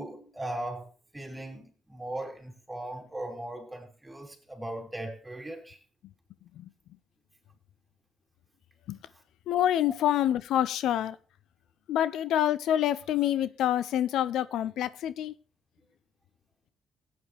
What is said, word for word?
Uh, feeling more informed or more confused about that period? More informed for sure, but it also left me with a sense of the complexity.